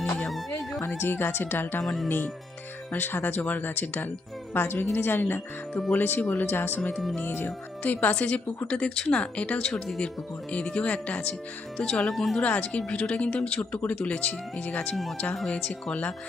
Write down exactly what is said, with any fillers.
নিয়ে যাবো, মানে যে গাছের ডালটা আমার নেই, মানে সাদা জবার গাছের ডাল। বাঁচবে কিনা জানি না, তো বলেছি, বললো যাওয়ার সময় তুমি নিয়ে যেও। তো এই পাশে যে পুকুরটা দেখছো না, এটাও ছোট দিদির পুকুর, এইদিকেও একটা আছে। তো চলো বন্ধুরা, আজকের ভিডিওটা কিন্তু আমি ছোট্ট করে তুলেছি। এই যে গাছে মোচা হয়েছে, কলা,